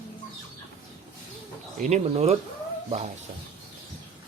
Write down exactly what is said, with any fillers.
Ini menurut bahasa.